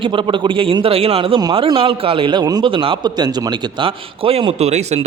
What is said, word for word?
புறப்படக்கூடிய இந்த ரயிலானது மறுநாள் காலையில் ஒன்பது நாற்பத்தி அஞ்சு மணிக்கு தான் கோயம்புத்தூரை சென்று